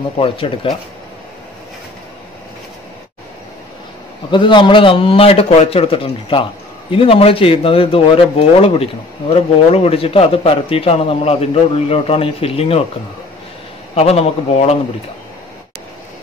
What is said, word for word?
ഒന്ന് കുഴച്ചെടുക്കുക. അപ്പോൾ ഇത് നമ്മൾ നന്നായിട്ട് കുഴച്ചെടുത്തിട്ടുണ്ട് കേട്ടോ. ഇനി നമ്മൾ ചെയ്യുന്നത് ഇത് ഓരോ ബോൾ പിടിക്കണം. ഓരോ ബോൾ പിടിച്ചിട്ട് അത് പരത്തിയിട്ടാണ് നമ്മൾ അതിൻ്റെ ഉള്ളിലോട്ടാണ് ഈ ഫില്ലിങ് വെക്കുന്നത്. അപ്പോൾ നമുക്ക് ബോളൊന്ന് പിടിക്കാം.